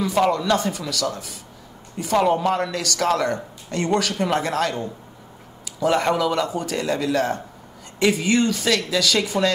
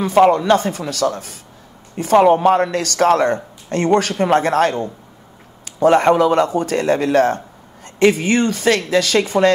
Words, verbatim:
follow nothing from the Salaf. You follow a modern day scholar and you worship him like an idol. Wala hawla wala quwwata illa billah. If you think that Sheikh Fulan